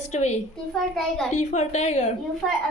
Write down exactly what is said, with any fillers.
Story. T for tiger. T for tiger. U for